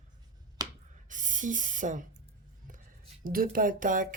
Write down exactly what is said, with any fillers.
six de pentacle